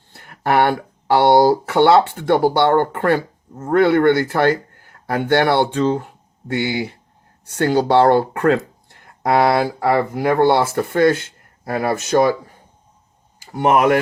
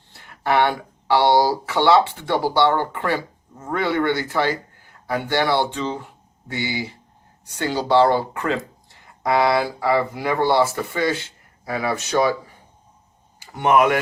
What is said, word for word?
And I'll collapse the double barrel crimp really, really tight, and then I'll do the single barrel crimp. And I've never lost a fish, and I've shot marlin